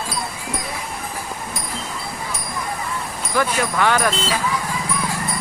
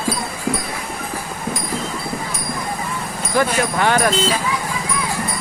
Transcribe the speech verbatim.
Swachh Bharat